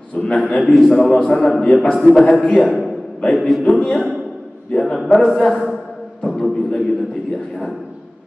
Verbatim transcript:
Sunnah Nabi shallallahu alaihi wasallam, dia pasti bahagia, baik di dunia, di alam barzakh, terlebih lagi nanti di akhirat.